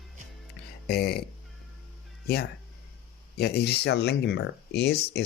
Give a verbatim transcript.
Uh, yeah, yeah, it is a Langenberg. Is